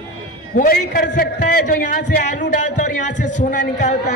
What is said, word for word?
कोई कर सकता है जो यहाँ से आलू डालता और यहाँ से सोना निकालता है।